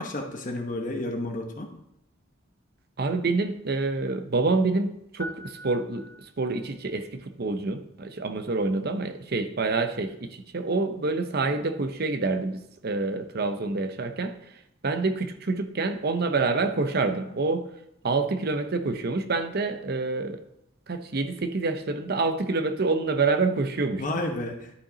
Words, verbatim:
başlattı seni böyle yarım maraton? Abi benim e, babam benim çok spor sporla iç içe, eski futbolcu. İşte amatör oynadı ama şey bayağı şey iç içe. O böyle sahilde koşuya giderdi biz e, Trabzon'da yaşarken. Ben de küçük çocukken onunla beraber koşardım. O altı kilometre koşuyormuş. Ben de e, kaç yedi sekiz yaşlarında altı kilometre onunla beraber koşuyormuşum. Vay be.